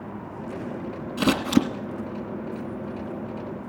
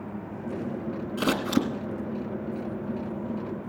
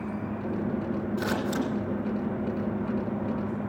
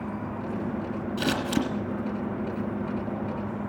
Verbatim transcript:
(no speech)